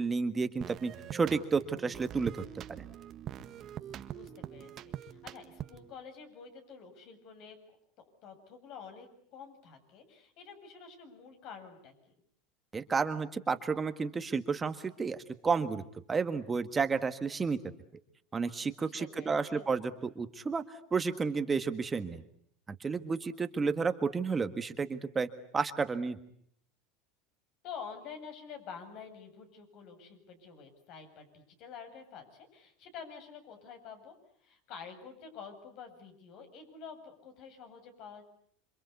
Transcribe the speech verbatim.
Link দিয়ে কিন্তু আপনি সঠিক তথ্যটা আসলে তুলে ধরতে পারেন। বুঝতে পেরেছি। আচ্ছা, স্কুল কলেজের বইতে তো লোকশিল্প নিয়ে ত- তথ্যগুলো অনেক কম থাকে। এটার পিছনে আসলে মূল কারণটা কি? এর কারণ হচ্ছে পাঠ্যক্রমে কিন্তু শিল্প সংস্কৃতি আসলে কম গুরুত্ব পায় এবং বইয়ের জায়গাটা আসলে সীমিত থাকে। অনেক শিক্ষক বুঝতে শিক্ষিকা পেরেছি। আসলে পর্যাপ্ত উৎস বা প্রশিক্ষণ কিন্তু এইসব বিষয় নেই। আঞ্চলিক বৈচিত্র্য তুলে ধরা কঠিন হলেও বিষয়টা কিন্তু প্রায় পাশ কাটানি। তো অনলাইনে আসলে বাংলায় নির্ভরযোগ্য লোকশিল্পের যে ওয়েবসাইট বা ডিজিটাল আর্কাইভ আছে, সেটা আমি আসলে কোথায় পাবো? কারিগরদের গল্প বা ভিডিও এগুলো ব- কোথায় সহজে পাওয়া